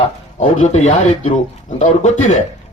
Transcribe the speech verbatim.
ಅವ್ರ ಜೊತೆ ಯಾರಿದ್ರು ಅಂತ ಅವ್ರಿಗೆ ಗೊತ್ತಿದೆ.